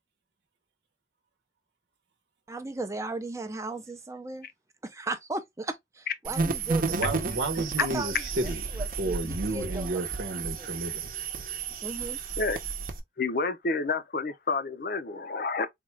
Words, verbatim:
Probably because they already had houses somewhere. I don't know. Why did he build Why, it? why would you I need thought a he city went to a for city to you build and your one. family to live in? Mm-hmm. Yeah. He went there and that's what he started living.